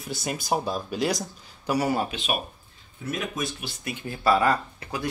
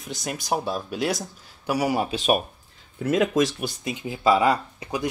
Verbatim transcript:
sempre saudável, beleza? Então vamos lá, pessoal. Primeira coisa que você tem que reparar é quando a